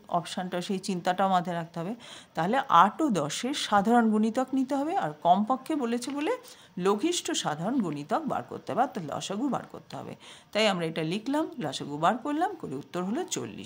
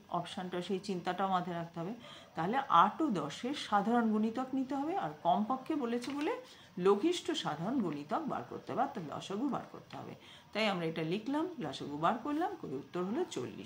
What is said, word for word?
অপশানটা সেই চিন্তাটাও মাথায় রাখতে হবে। তাহলে আট ও দশের সাধারণ গুণিতক নিতে হবে, আর কমপক্ষে বলেছে বলে লঘিষ্ঠ সাধারণ গুণিতক বার করতে হবে, অর্থাৎ লসাগু বার করতে হবে। তাই আমরা এটা লিখলাম, লসাগু বার করলাম, করে উত্তর হলো চল্লিশ।